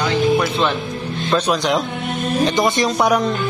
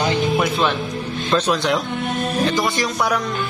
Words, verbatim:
Ang first one. First one sa'yo? Ito kasi yung parang